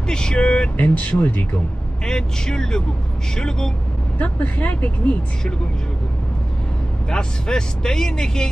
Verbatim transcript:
Bitteschön. Entschuldigung. Entschuldigung. Entschuldigung. Dat begrijp ik niet. Entschuldigung, Entschuldigung. Das verstehe ich